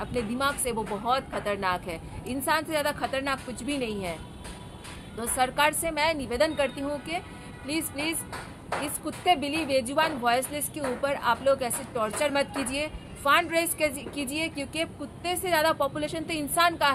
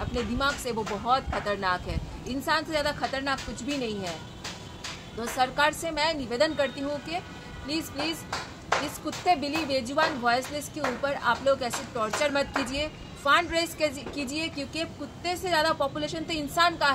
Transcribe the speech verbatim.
अपने दिमाग से वो बहुत खतरनाक है। इंसान से ज़्यादा खतरनाक कुछ भी नहीं है। तो सरकार से मैं निवेदन करती हूँ कि प्लीज़ प्लीज़ इस कुत्ते बिल्ली बेजुबान वॉइसलेस के ऊपर आप लोग ऐसे टॉर्चर मत कीजिए, फंड रेज कीजिए, क्योंकि कुत्ते से ज़्यादा पॉपुलेशन तो इंसान का